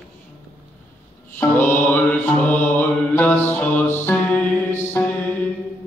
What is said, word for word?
Sol, sol, la, sol, si, si.